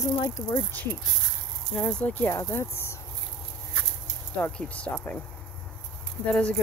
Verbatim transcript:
doesn't like the word cheap. And I was like, yeah, that's... Dog keeps stopping. That is a good